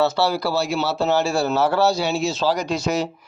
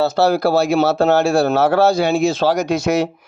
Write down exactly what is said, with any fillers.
ಪ್ರಾಸ್ತಾವಿಕವಾಗಿ ಮಾತನಾಡಿದರು. ನಾಗರಾಜ್ ಹೆಣಗಿ ಸ್ವಾಗತಿಸಿ